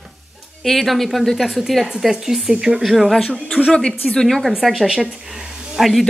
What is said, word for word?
Et dans mes pommes de terre sautées, la petite astuce, c'est que je rajoute toujours des petits oignons comme ça que j'achète à Lidl.